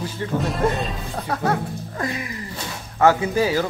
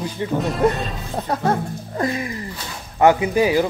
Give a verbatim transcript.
구십일 퍼센트? 아 근데 여러분